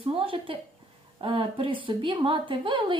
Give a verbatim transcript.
зможете при собі мати великий